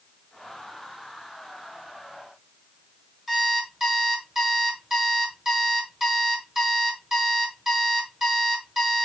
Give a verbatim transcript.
(no speech)